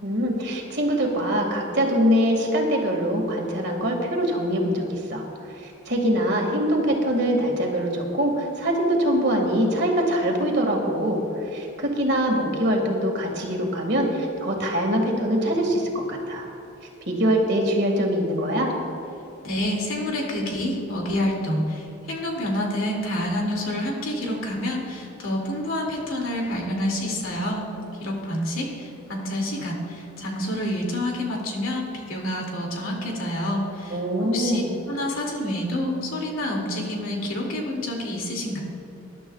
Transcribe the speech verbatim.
음, 친구들과 각자 동네 시간대별로 관찰한 걸 표로 정리해 본 적 있어. 책이나 행동 패턴을 날짜별로 적고 사진도 첨부하니 차이가 잘 보이더라고. 크기나 먹기 활동도 같이 기록하면 더 다양한 패턴을 찾을 수 있을 것 같아. 비교할 때 주의할 점이 있는 거야? 네, 생물의 크기, 먹이 활동, 행동 변화 등 다양한 요소를 함께 기록하면 더 풍부한 패턴을 발견할 수 있어요. 기록 방식, 관찰 시간, 장소를 일정하게 맞추면 비교가 더 정확해져요. 혹시 오. 표나 사진 외에도 소리나 움직임을 기록해 본 적이 있으신가요?